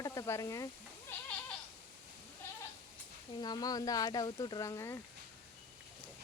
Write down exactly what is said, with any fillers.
ஆட்டத்தை பாருங்க. எங்கள் அம்மா வந்து ஆட்டை அவுத்து விட்றாங்க.